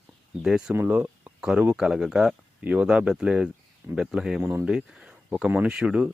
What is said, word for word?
దేశంలో కరువు కలగగా యూదా బెత్లెహేము బెత్లెహేము నుండి ఒక మనుష్యుడు